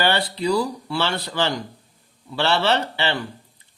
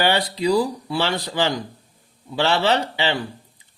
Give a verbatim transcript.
Plus Q minus one बराबर M.